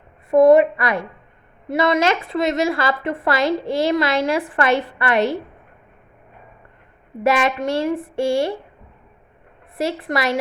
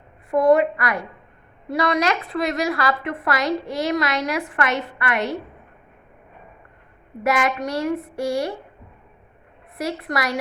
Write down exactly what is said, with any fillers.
four i. Now next we will have to find a minus five i. That means a six minus